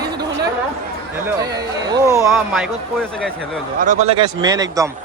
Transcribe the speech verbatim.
hello অ' মাইকত কৈ আছে গাইছ হেল্ল' হেল্ল' আৰু এইফালে গাইছ মেইন একদম